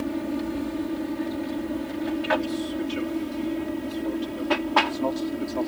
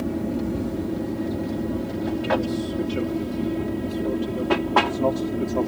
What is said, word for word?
Switch up. It's not, it's not